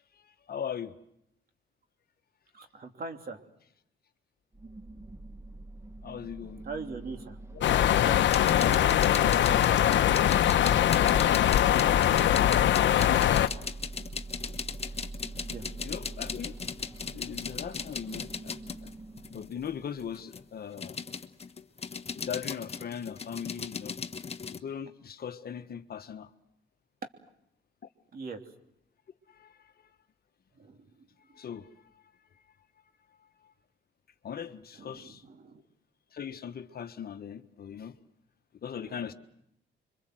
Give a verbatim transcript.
How are you? I'm fine, sir. How is it How going? is your day, sir? Yeah. You know, I think it's the last time we met, but you know, because it was uh, gathering of friends and family, you know, we couldn't discuss anything personal. Yes. So I wanted to discuss, tell you something personal then, but you know, because of the kind of